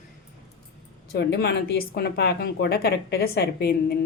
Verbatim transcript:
చూడండి మనం తీసుకున్న పాకం కూడా కరెక్ట్గా సరిపోయింది.